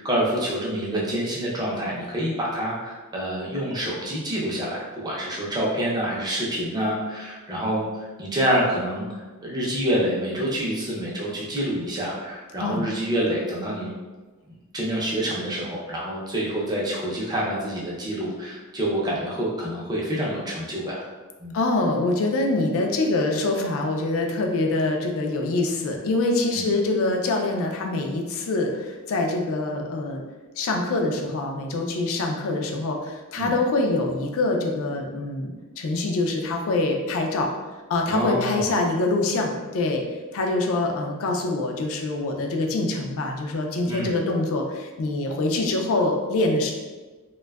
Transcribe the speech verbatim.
高尔夫球这么一个艰辛的状态，你可以把它呃用手机记录下来，不管是说照片呢，还是视频呢，然后你这样可能日积月累，每周去一次，每周去记录一下，然后日积月累，等到你真正学成的时候，然后最后再回去看看自己的记录，就我感觉会可能会非常有成就感。哦，我觉得你的这个说法，我觉得特别的这个有意思。因为其实这个教练呢，他每一次在这个呃上课的时候啊，每周去上课的时候，他都嗯，会有一个这个嗯程序，就是他会拍照，啊、他会拍哦，下一个录像，对，他就说嗯告诉我就是我的这个进程吧，就说今天这个嗯，动作你回去之后练的是。